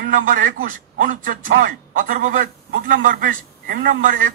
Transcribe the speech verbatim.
নম্বর একুশ অনুচ্ছেদ ছয় অথর্ববেদ বুক নম্বর বিশ হিম নম্বর